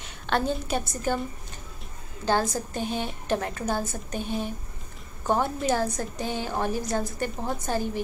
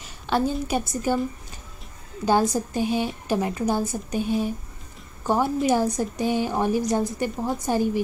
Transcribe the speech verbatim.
onion capsicum डाल सकते हैं, टमाटो डाल सकते हैं, कॉर्न भी डाल सकते हैं, ऑलिव्स डाल सकते हैं, बहुत सारी